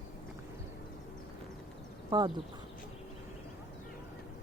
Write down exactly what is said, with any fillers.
Падуб.